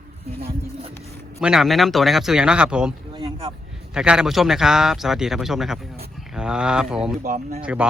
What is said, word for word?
เมื่อนำแนะนำตัวนะครับสื่ออย่างน้อยครับผมทักทายท่านผู้ชมนะครับสวัสดีท่านผู้ชมนะครับครับผมคือบอมนะครับคือบอม